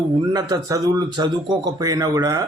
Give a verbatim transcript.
ఉన్నత చదువులు చదువుకోకపోయినా కూడా